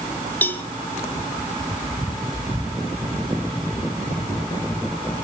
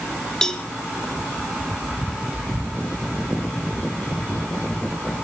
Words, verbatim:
(no speech)